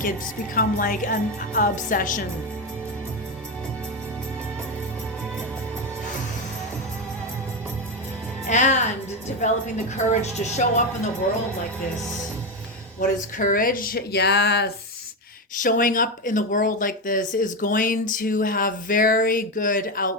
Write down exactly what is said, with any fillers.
It's become like an obsession. And developing the courage to show up in the world like this. What is courage? Yes. Showing up in the world like this is going to have very good outcomes.